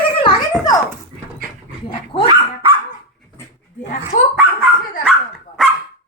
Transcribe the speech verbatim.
লাগেনি তো দেখো দেখো দেখো দেখো